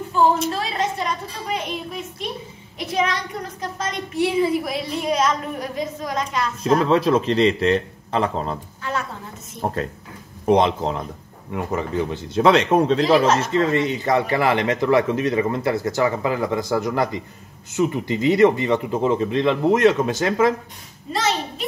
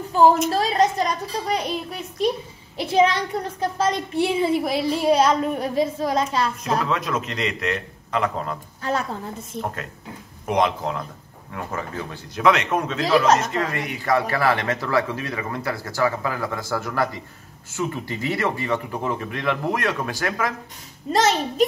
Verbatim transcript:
In fondo il resto era tutto que questi e c'era anche uno scaffale pieno di quelli verso la cassa. Siccome poi ce lo chiedete, alla Conad. Alla Conad, sì. Ok, o al Conad. Non ho ancora capito come si dice. Vabbè, comunque vi ricordo di iscrivervi al canale, mettere un like, condividere, commentare, schiacciare la campanella per essere aggiornati su tutti i video. Viva tutto quello che brilla al buio e come sempre noi vi